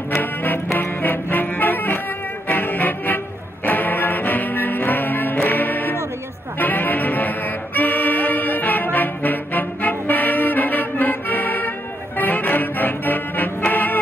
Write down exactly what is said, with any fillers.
Ya está.